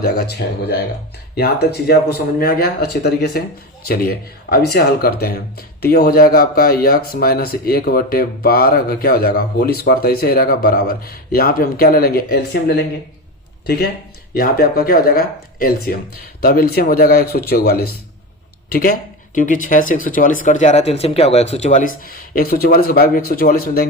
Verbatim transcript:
जाएगा, छह हो जाएगा। यहाँ तक चीजें आपको समझ में आ गया अच्छे तरीके से। चलिए अब इसे हल करते हैं। तो ये हो जाएगा आपका यक्स माइनस एक बटे बारह का क्या हो जाएगा होल स्क्वायर, तो ऐसे ही रहेगा बराबर। यहाँ पे हम क्या ले लेंगे, एलसीएम ले लेंगे, ठीक है। यहाँ पे आपका क्या हो जाएगा एलसीएम, तो अब एलसीएम हो जाएगा एक सौ चौवालीस, ठीक है, क्योंकि छह से एक सौ चौवालीस कट जा रहा है तो एलसीएम क्या होगा एक सौ चौवालीस। एक सौ चौवालीस का भाग भी एक सौ चौवालीस में देंगे